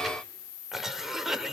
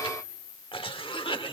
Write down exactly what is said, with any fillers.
(no speech)